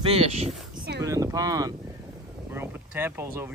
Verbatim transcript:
fish. Put it in the pond. We're gonna put the tadpoles over